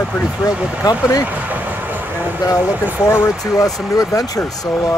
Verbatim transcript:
Pretty thrilled with the company and uh, looking forward to uh, some new adventures. So. Uh,